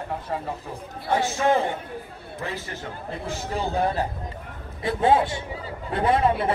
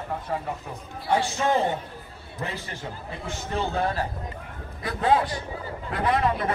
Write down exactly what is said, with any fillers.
I saw racism. It was still there then. It was. We weren't on the way.